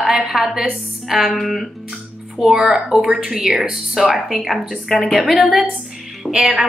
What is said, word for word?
I've had this um, for over two years, so I think I'm just gonna get rid of it. And I